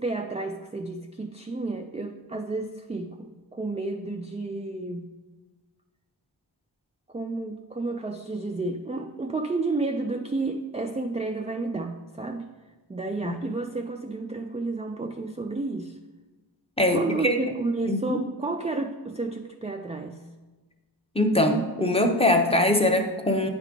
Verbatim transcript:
pé atrás que você disse que tinha, eu às vezes fico com medo de... Como, como eu posso te dizer? Um, um pouquinho de medo do que essa entrega vai me dar, sabe? Da I A. E você conseguiu me tranquilizar um pouquinho sobre isso. É, Quando você porque... começou, qual que era o seu tipo de pé atrás? Então, o meu pé atrás era com